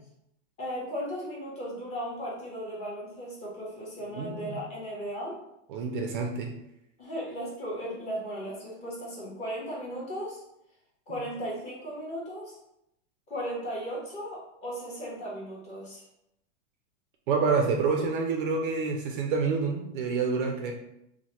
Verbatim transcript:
Eh, ¿cuántos minutos dura un partido de baloncesto profesional de la N B A? Oh, interesante. Las, pro- eh, las- bueno, las respuestas son cuarenta minutos, cuarenta y cinco minutos, cuarenta y ocho o sesenta minutos. Bueno, para ser profesional yo creo que sesenta minutos debería durar, creo.